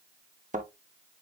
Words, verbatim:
(no speech)